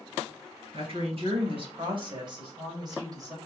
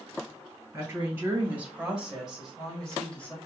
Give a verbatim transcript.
After enduring this process, as long as he decides